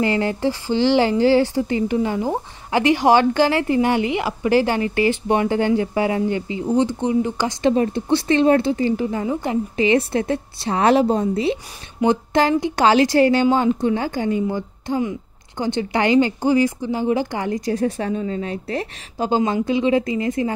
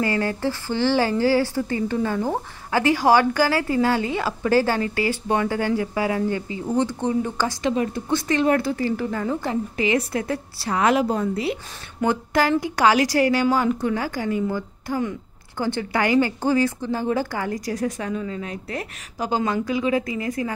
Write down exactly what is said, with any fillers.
నేనైతే full enjoy చేస్తూ తింటున్నాను. అది హాట్గానే తినాలి, అప్పుడే దాని టేస్ట్ బాగుంటుందని చెప్పారని చెప్పి ఊదుకుంటూ కష్టపడుతూ కుస్తీలు పడుతూ తింటున్నాను. కానీ టేస్ట్ అయితే చాలా బాగుంది. మొత్తానికి ఖాళీ చేయనేమో అనుకున్నా, కానీ మొత్తం కొంచెం టైం ఎక్కువ తీసుకున్నా కూడా ఖాళీ చేసేసాను నేనైతే. పాపం అంకుల్ కూడా తినేసి